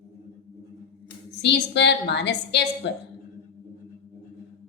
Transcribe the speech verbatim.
C square minus A square.